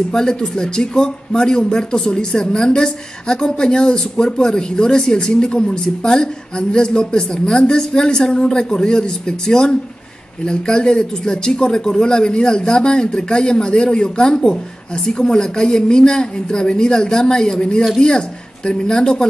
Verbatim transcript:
municipal de Tuzlachico, Mario Humberto Solís Hernández, acompañado de su cuerpo de regidores y el síndico municipal, Andrés López Hernández, realizaron un recorrido de inspección. El alcalde de Tuzlachico recorrió la avenida Aldama entre calle Madero y Ocampo, así como la calle Mina entre avenida Aldama y avenida Díaz, terminando con